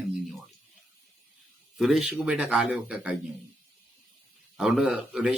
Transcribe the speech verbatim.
കഴിഞ്ഞു പോയി. സുരേഷ് ഗോപിയുടെ കാലമൊക്കെ കഴിഞ്ഞു പോയി. അതുകൊണ്ട് സുരേഷ്